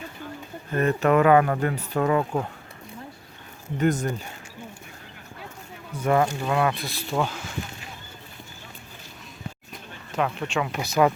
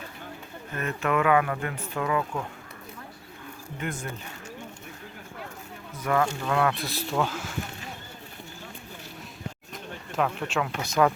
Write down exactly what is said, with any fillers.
Тауран одинадцятого року, дизель за дванадцять сто. Так, по чому Passat?